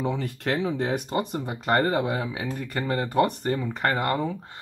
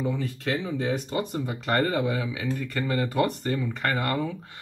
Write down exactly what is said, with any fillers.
noch nicht kennen und der ist trotzdem verkleidet, aber am Ende kennen wir den trotzdem und keine Ahnung.